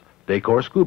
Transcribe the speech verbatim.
Decor Scuba